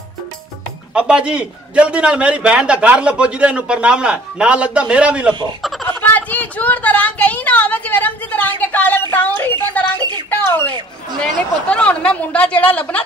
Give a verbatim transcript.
अब्बा जी जल्दी नाल मेरी बहन दा घर लपो जिदे नु परनामना ना लगदा मेरा भी लपो। अब्बा जी झूठ दा रंग ही ना होवे जिवें रमजी दा रंग काले बताऊं री तो दा रंग चिट्टा होवे। नहीं नहीं पुत्तर हुण मैं मुंडा जेड़ा लबना